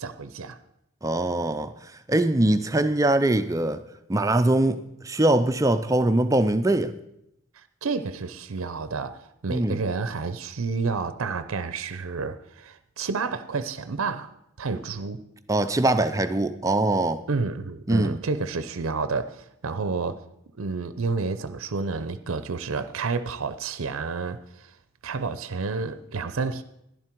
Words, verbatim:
再回家。哦，哎，你参加这个马拉松需要不需要掏什么报名费呀？这个是需要的，每个嗯，人还需要大概是七八百块钱吧，泰铢。哦，七八百泰铢。哦，嗯嗯嗯，嗯，这个是需要的。然后，嗯，因为怎么说呢，那个就是开跑前，开跑前两三天，